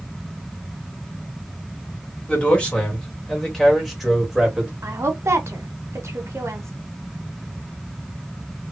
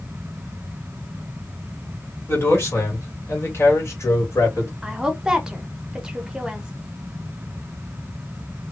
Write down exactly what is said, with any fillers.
The door slammed, and the carriage drove rapidly. I hope better, Petruchio answered.